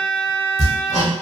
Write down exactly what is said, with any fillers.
(no speech)